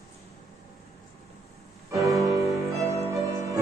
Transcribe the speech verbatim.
(no speech)